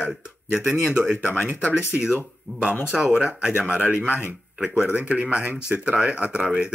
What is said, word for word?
alto. Ya teniendo el tamaño establecido, vamos ahora a llamar a la imagen. Recuerden que la imagen se trae a través de